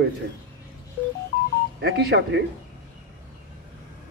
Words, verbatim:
হয়েছে। একই সাথে